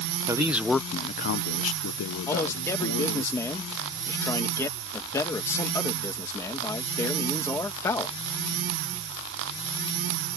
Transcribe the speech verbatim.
Now, these workmen accomplished what they were Almost about. Every businessman is trying to get the better of some other businessman by their means or foul.